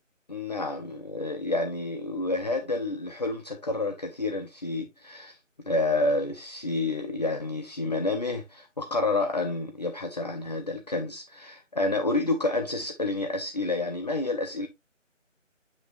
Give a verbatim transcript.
نعم، يعني وهذا الحلم تكرر كثيرًا في آآ في يعني في منامه، وقرر أن يبحث عن هذا الكنز. أنا أريدك أن تسألني أسئلة، يعني ما هي الأسئلة